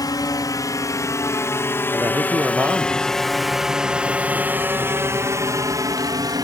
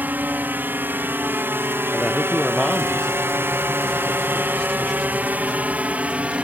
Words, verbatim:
Eller hur tror jag var?